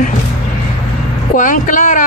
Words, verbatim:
Juan Clara.